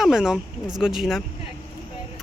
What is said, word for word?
no z godzinę.